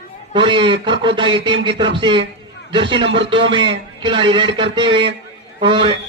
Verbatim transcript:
और ये खरखोदा की टीम की तरफ से जर्सी नंबर दो में खिलाड़ी रेड करते हुए और